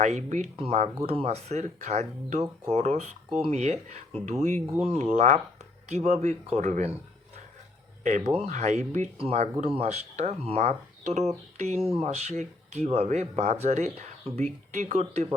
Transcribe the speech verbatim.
Hybrid মাগুর মাছের খাদ্য খরচ কমিয়ে দুই গুণ লাভ কিভাবে করবেন এবং হাইব্রিড মাগুর মাছটা মাত্র তিন মাসে কিভাবে বাজারে বিক্রি করতে পারবেন।